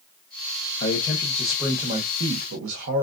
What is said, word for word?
I attempted to spring to my feet, but was hard.